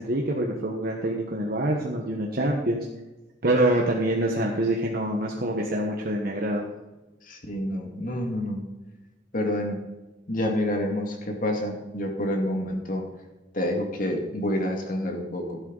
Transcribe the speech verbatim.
Rica porque fue un gran técnico en el Barça, nos dio una Champions, pero también, o sea, pues dije, no, no es como que sea mucho de mi agrado. Sí, no, no, no, no. Pero bueno, ya miraremos qué pasa. Yo por el momento te dejo que voy a ir a descansar un poco.